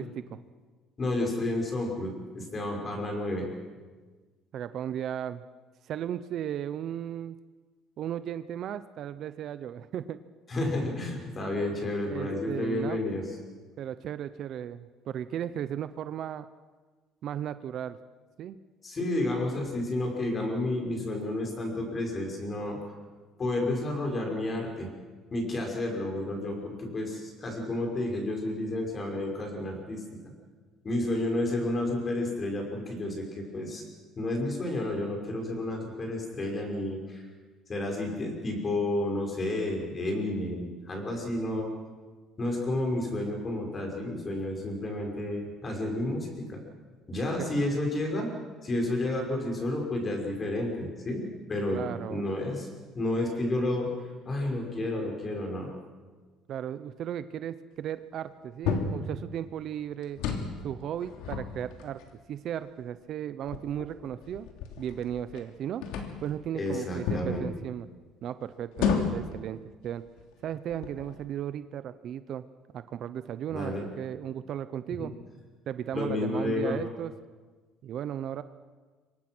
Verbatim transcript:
turístico. No, yo estoy en Sonclub, Esteban Parra nueve. O sea, capaz un día, si sale un, eh, un, un oyente más, tal vez sea yo. Está bien, chévere, por ahí siempre Este, no, bienvenidos. pero chévere, chévere. Porque quieres crecer de una forma más natural, ¿sí? Sí, digamos así, sino que digamos mi, mi sueño no es tanto crecer, sino poder desarrollar mi arte, mi quehacer, lo digo yo, porque pues casi como te dije, yo soy licenciado en educación artística. Mi sueño no es ser una superestrella porque yo sé que pues no es mi sueño, no, yo no quiero ser una superestrella ni ser así que- tipo, no sé, Eminem, algo así, no, no es como mi sueño como tal, sí, mi sueño es simplemente hacer mi música. Ya, si eso llega, si eso llega por sí solo, pues ya es diferente, ¿sí? Pero Claro, no es, no es que yo lo, ay, no quiero, no quiero, no. claro. Usted lo que quiere es crear arte, ¿sí? O usar su tiempo libre, su hobby para crear arte. Si ese arte se hace, vamos a decir, muy reconocido, bienvenido sea. Si no, pues no tiene como que ese peso Exactamente. encima. No, perfecto, excelente, Esteban. ¿Sabes, Esteban, que tengo que salir ahorita rapidito a comprar desayuno? Así Dale. que un gusto hablar contigo. Repitamos Lo la mismo llamada un día de digo. estos. Y bueno, un abrazo.